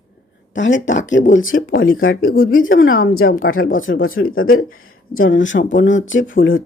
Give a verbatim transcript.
তাহলে তাকে বলছে পলিকার্পিক উদ্ভিদ। যেমন আম, জাম, কাঁঠাল বছর বছরই তাদের জনন সম্পন্ন হচ্ছে, ফুল হচ্ছে।